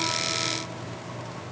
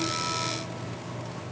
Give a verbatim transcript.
(no speech)